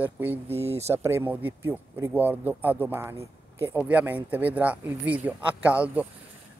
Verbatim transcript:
Per cui vi sapremo di più riguardo a domani, che ovviamente vedrà il video a caldo